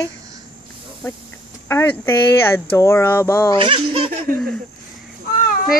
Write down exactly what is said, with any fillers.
Look, aren't they adorable?